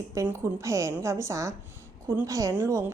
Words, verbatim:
เป็นขุนแผนค่ะพี่สาขุนแผนหลวง